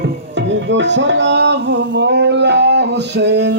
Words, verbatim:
दो सलाम मौला हुसैन